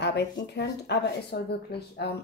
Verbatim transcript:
arbeiten könnt, aber es soll wirklich ähm,